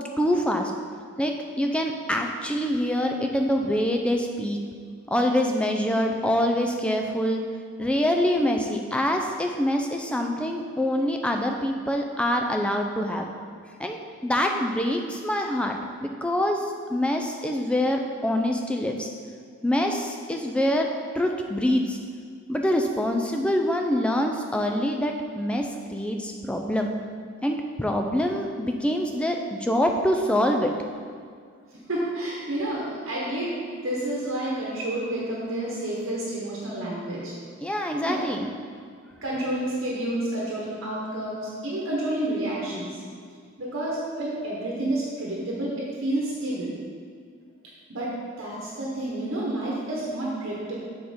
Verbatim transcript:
too fast. Like you can actually hear it in the way they speak, always measured, always careful, rarely messy, as if mess is something only other people are allowed to have. And that breaks my heart because mess is where honesty lives. Mess is where truth breathes. But the responsible one learns early that mess creates problem and problem becomes their job to solve it. You know, admit this is why control become their safest emotional language. Yeah, exactly. Controlling schedules, controlling outcomes, even controlling reactions. Because when everything is predictable, it feels stable. But that's the thing, you know, life is not predictable.